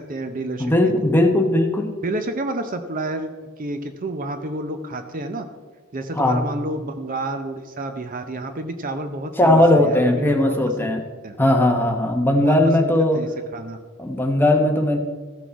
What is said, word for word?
हैं dealership bill, के through. बिल्कुल बिल्कुल। डीलरशिप क्या मतलब सप्लायर के के थ्रू वहां पे वो लोग खाते हैं ना। जैसे तुम्हारा मान हाँ, लो बंगाल, उड़ीसा, बिहार, यहाँ पे भी चावल बहुत फेमस चावल है होते यार, हैं, लोग फेमस बहुत होते हैं। पसंद करते हैं। हाँ हाँ हाँ हाँ, बहुत बंगाल में पसंद तो, करते हैं इसे खाना। बंगाल में तो मैं